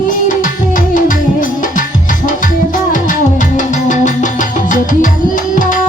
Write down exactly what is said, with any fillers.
যদি